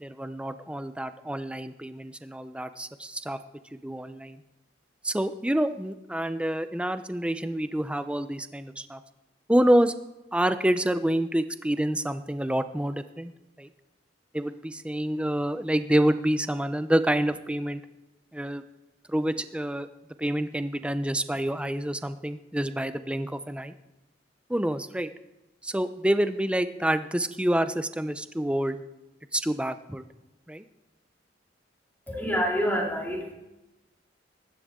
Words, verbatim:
There were not all that online payments and all that such stuff which you do online. So you know mm, and uh, in our generation we do have all these kind of stuff. Who knows, our kids are going to experience something a lot more different, right? They would be saying uh, like there would be some another kind of payment uh, through which uh, the payment can be done just by your eyes or something, just by the blink of an eye. Who knows, right? So they will be like that this QR system is too old, it's too backward, right? Yeah, you are right.